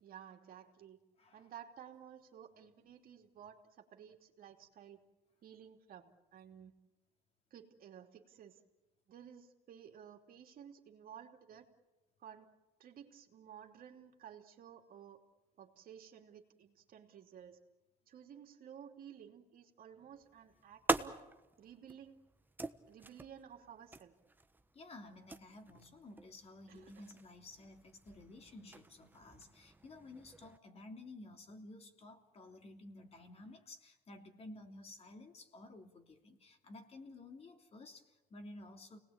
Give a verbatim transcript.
Yeah, exactly. And that time also, eliminate is what separates lifestyle healing from and quick uh, fixes. There is pa- uh, patience involved that contradicts modern culture or obsession with instant results. Choosing slow healing is almost an act of rebuilding, rebellion of ourselves. Yeah, I mean, like I have also noticed how healing as a lifestyle affects the relationships of us. You know, when you stop abandoning yourself, you stop tolerating the dynamics that depend on your silence or overgiving. And that can be lonely at first, but it also